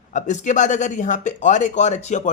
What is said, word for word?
अब इसके बाद अगर यहाँ पे और एक और अच्छी